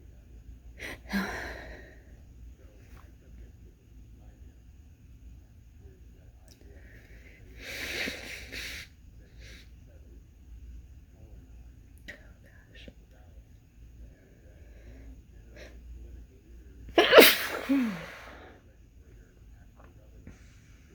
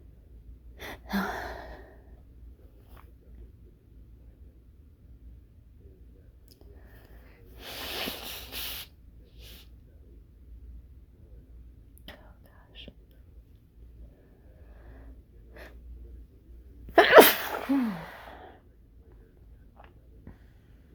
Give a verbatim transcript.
Oh gosh.